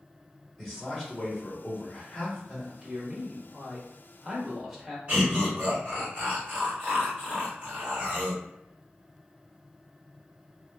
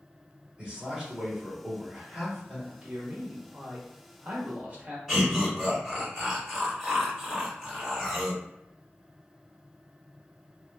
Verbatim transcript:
They slashed away for over half an hour. Dear me, I, I've lost half.